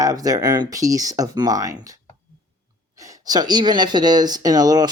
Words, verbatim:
have their own peace of mind. So even if it is in a little